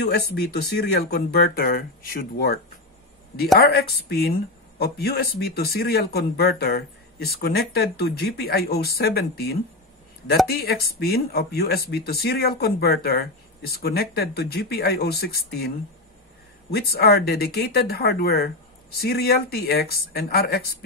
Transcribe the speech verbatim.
U S B to serial converter should work. The R X pin of U S B to serial converter is connected to G P I O seventeen. The T X pin of U S B to serial converter is connected to G P I O sixteen, which are dedicated hardware serial T X and R X pins.